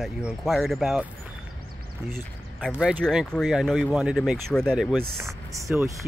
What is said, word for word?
that you inquired about. You just, I read your inquiry. I know you wanted to make sure that it was still here.